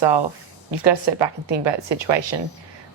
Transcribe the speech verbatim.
You've got to sit back and think about the situation.